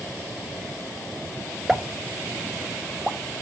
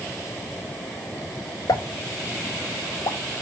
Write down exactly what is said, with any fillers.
(no speech)